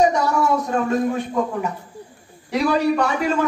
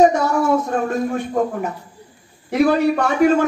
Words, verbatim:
దానం అవసరం లేదు మూసిపోకుండా. ఇదిగో ఈ బాటిల్